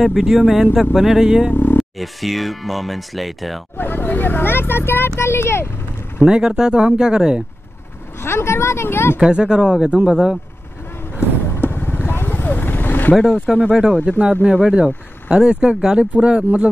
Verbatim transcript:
Video में and तक बने रहिए। A few moments later. Like subscribe कर लीजिए। नहीं करता है तो हम क्या करें? हम करवा देंगे। कैसे करवाओगे तुम बताओ? बैठो उसका में बैठो, जितना आदमी है बैठ जाओ। अरे इसका गाड़ी पूरा मतलब